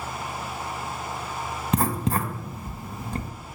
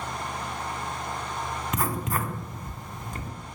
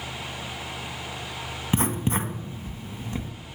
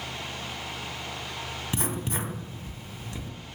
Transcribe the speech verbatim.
(no speech)